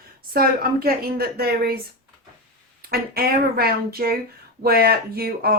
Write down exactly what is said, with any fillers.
So I'm getting that there is an air around you where you are